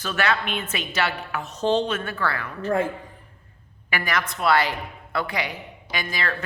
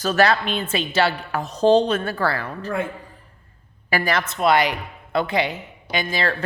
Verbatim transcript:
So that means they dug a hole in the ground. Right. And that's why, okay, and they're,